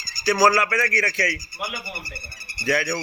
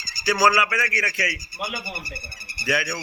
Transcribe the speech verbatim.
ਤੇ ਮੁੱਲ ਆਪੇ ਦਾ ਕੀ ਰੱਖਿਆ ਜੀ? ਮੁੱਲ ਫੋਨ ਤੇ ਕਰਾਂਗੇ, ਜਾਇਜ਼ ਹੋਊ।